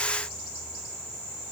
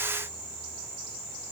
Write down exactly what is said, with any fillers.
(no speech)